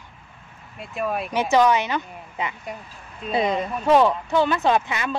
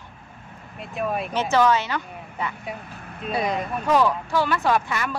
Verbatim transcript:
แม่จอยแม่จอยเนาะจ้ะเออโทรโทรมาสอบถาม